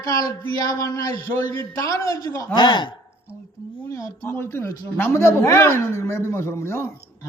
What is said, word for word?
காலத்தியா நான் சொல்லிட்டான்னு வச்சுக்கோ மூணு அத்து மூணு வச்சிருக்கோம் நம்ம தான் எப்படிமா சொல்ல முடியும்